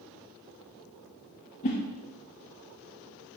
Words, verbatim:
(no speech)